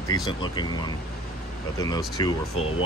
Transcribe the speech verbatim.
decent looking one, but then those two were full of water.